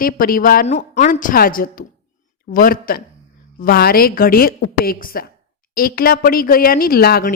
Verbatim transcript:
તે પરિવારનું અણછાજ હતું. વર્તન: વારે ઘડીએ ઉપેક્ષા, એકલા પડી ગયાની લાગણી.